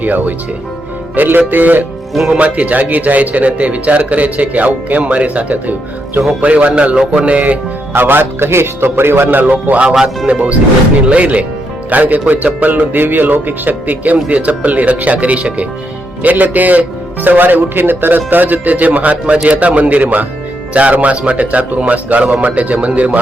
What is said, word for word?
હોય છે. એટલે તે ઊંઘમાંથી જાગી જાય છે અને તે વિચાર કરે છે કે આવું કેમ મારી સાથે થયું. જો હું પરિવારના લોકોને આ વાત કહીશ તો પરિવારના લોકો આ વાતને બહુ સિરિયસલી લઈ લે, કારણ કે કોઈ ચપ્પલનું દિવ્ય લૌકિક શક્તિ કેમ ચપ્પલની રક્ષા કરી શકે. એટલે તે સવારે ઉઠીને તરત જ તે જે મહાત્માજી હતા મંદિરમાં ચાર માસ માટે ચાતુર્માસ ગાળવા માટે જે મંદિરમાં